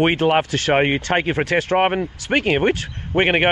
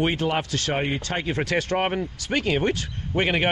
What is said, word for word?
We'd love to show you, take you for a test drive. And speaking of which, we're going to go